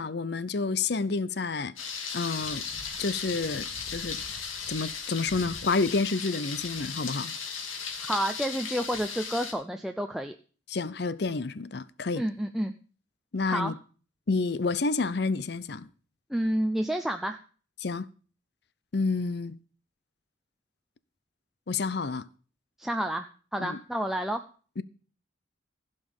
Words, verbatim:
啊，我们就限定在，嗯，就是就是怎么怎么说呢？华语电视剧的明星们，好不好？好啊，电视剧或者是歌手那些都可以。行，还有电影什么的，可以。嗯嗯嗯。那你, 你我先想还是你先想？嗯，你先想吧。行。嗯，我想好了。想好了，好的，嗯、那我来咯。